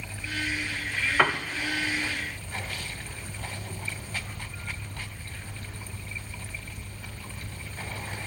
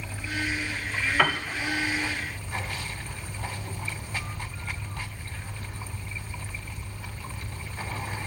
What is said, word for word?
(no speech)